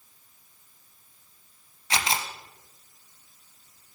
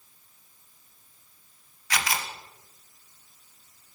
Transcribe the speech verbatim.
(no speech)